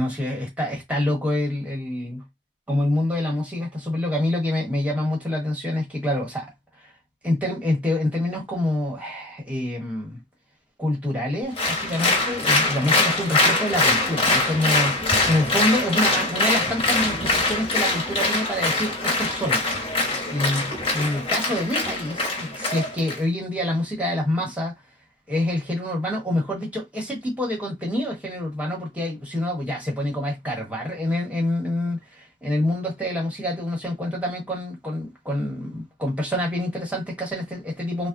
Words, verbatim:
No sé, está, está loco el, el- como el mundo de la música está súper loco. A mí lo que me, me llama mucho la atención es que, claro, o sea, en, ter- en te- en términos como em, culturales, básicamente, eh, la música es un reflejo de la cultura. Es como, en el fondo, es una, una de las tantas manifestaciones que la cultura tiene para decir esto soy. Y en el caso de mi país, si es que hoy en día la música de las masas es el género urbano, o mejor dicho, ese tipo de contenido es género urbano, porque hay- si uno ya se pone como a escarbar en el, en, en- en el mundo este de la música, uno se encuentra también con, con, con, con personas bien interesantes que hacen este, este tipo